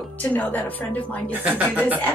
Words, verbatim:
to know that a friend of mine gets to do this.